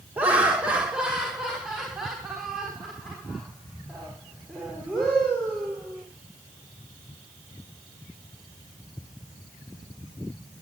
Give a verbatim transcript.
(no speech)